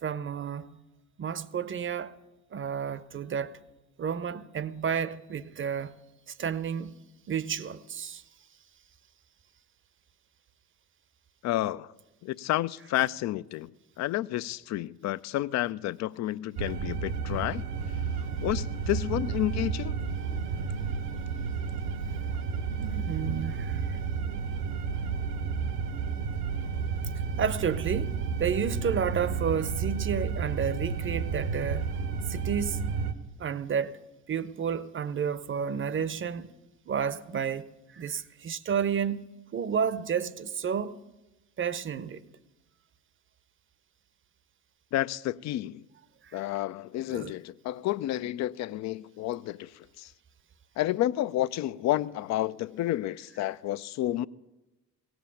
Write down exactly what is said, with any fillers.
from uh, Mesopotamia uh, to that Roman Empire with uh, stunning visuals. Oh, it sounds fascinating. I love history, but sometimes the documentary can be a bit dry. Was this one engaging? Absolutely. They used a lot of uh, C G I and uh, recreate that uh, cities and that people and of uh, narration was by this historian who was just so passionate. That's the key, um, isn't it? A good narrator can make all the difference. I remember watching one about the pyramids that was so moving.